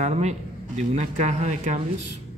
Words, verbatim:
de una caja de cambios